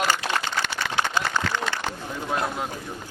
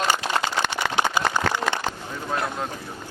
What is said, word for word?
Hayırlı bayramlar diliyorum.